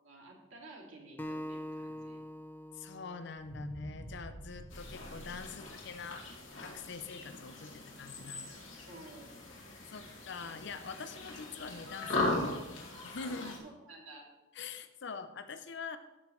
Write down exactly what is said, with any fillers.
があったら受けていくっていう感じ。そうなんだね。じゃあずっと結構ダンス向けな学生生活を送ってた感じなんだ。そう。そっか。いや、私も実はね、ダンス部で。あ、そうなんだ。そう、私は